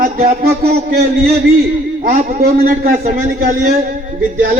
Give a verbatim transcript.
अध्यापकों के लिए भी आप दो मिनट का समय निकालिए। विद्यालय